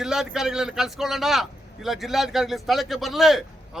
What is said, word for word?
ಜಿಲ್ಲಾಧಿಕಾರಿಗಳನ್ನು ಕಳಿಸ್ಕೊಳ್ಳೋಣ, ಇಲ್ಲ ಜಿಲ್ಲಾಧಿಕಾರಿಗಳಿಗೆ ಸ್ಥಳಕ್ಕೆ ಬರಲಿ.